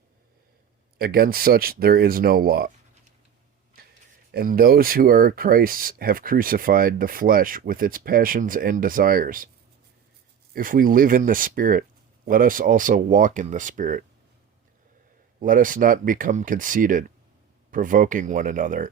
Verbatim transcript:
Against such there is no law. And those who are Christ's have crucified the flesh with its passions and desires. If we live in the Spirit, let us also walk in the Spirit. Let us not become conceited, provoking one another,